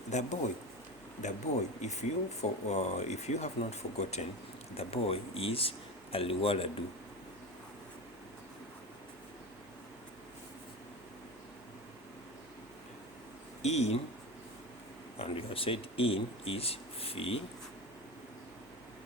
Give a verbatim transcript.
The boy, the boy, if you for uh, if you have not forgotten, the boy is Alwaladu. In, and we have said in is fi,